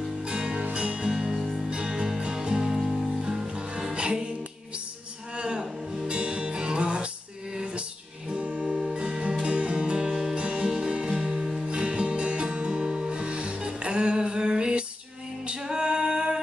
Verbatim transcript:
He keeps his head up and walks through the street. Every stranger